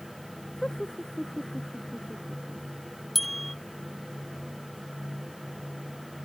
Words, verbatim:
(no speech)